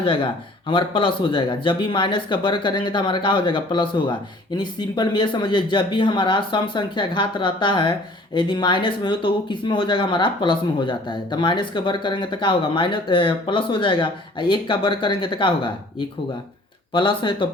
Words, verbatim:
जाएगा हमारा प्लस हो जाएगा। जब भी माइनस का वर्ग करेंगे तो हमारा क्या हो जाएगा प्लस होगा। यानी सिंपल में ये समझिए जब भी हमारा सम संख्या घात रहता है यदि माइनस में हो तो वो किस में हो जाएगा हमारा प्लस में हो जाता है। तो माइनस का वर्ग करेंगे तो क्या होगा माइनस प्लस हो जाएगा। एक का वर्ग करेंगे तो क्या होगा एक होगा। प्लस है तो